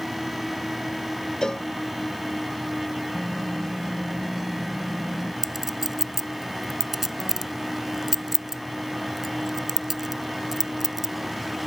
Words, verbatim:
(no speech)